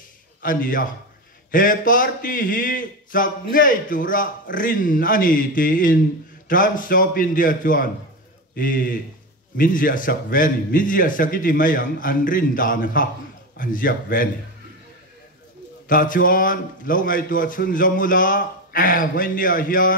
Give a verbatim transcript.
ania he party hi chak ngei tura rin ani ti in Transcorp India chuan e minzia sak veni minzia sakiti mayang an rin dan kha an ziak veni ta chuan lo ngai tua chun zomula a venia hian